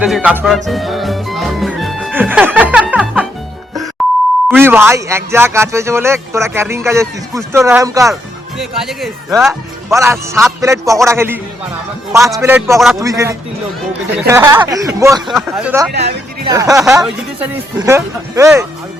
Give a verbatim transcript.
কাজ করাচ্ছি তুই ভাই এক জায়গা কাজ হয়েছে বলে তোরা ক্যাটারিং কাজে এসেছিস কুছ তো রহম কর হ্যাঁ বড়া সাত প্লেট পকোড়া খেলি পাঁচ প্লেট পকোড়া তুই খেলি